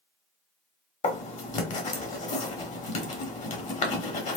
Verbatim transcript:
(no speech)